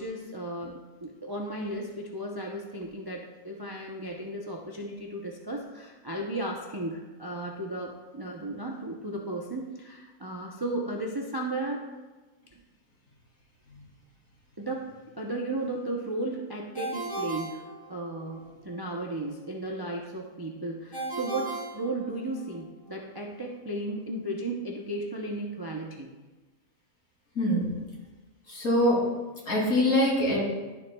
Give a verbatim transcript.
is uh, on my list, which was I was thinking that if I am getting this opportunity to discuss, I'll be asking uh, to the uh, not to, to the person. Uh, so uh, this is somewhere the uh, the you know the, the role acting is playing uh, nowadays in the lives of people. So what role do you see that edtech playing in bridging educational inequality? Hmm. So I feel like